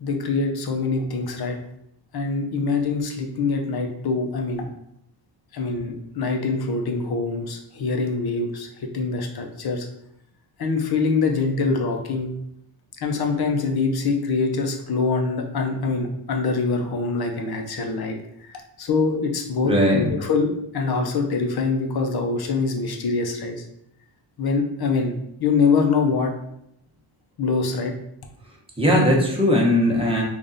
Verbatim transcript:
they create so many things, right? And imagine sleeping at night too. I mean, I mean, night in floating homes, hearing waves hitting the structures, and feeling the gentle rocking. And sometimes deep sea creatures glow on, on I mean, under your home like a natural light. So it's both Right. beautiful and also terrifying because the ocean is mysterious, right? When I mean, you never know what blows, right? Yeah, that's true. And uh,